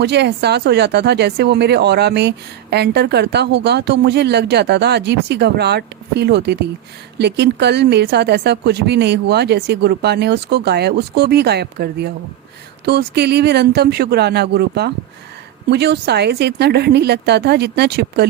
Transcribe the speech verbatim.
मुझे एहसास हो जाता था जैसे वो मेरे ऑरा में एंटर करता होगा, तो मुझे लग जाता था, अजीब सी घबराहट फील होती थी। लेकिन कल मेरे साथ ऐसा कुछ भी नहीं हुआ, जैसे गुरुपा ने उसको गायब उसको भी गायब कर दिया हो। तो उसके लिए भी निरंतर शुक्राना गुरुपा। मुझे उस साए से इतना डर नहीं लगता था जितना छिपकली